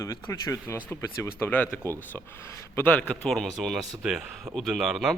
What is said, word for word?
Відкручуєте на ступиці, виставляєте колесо. Педалька тормозу у нас іде одинарна.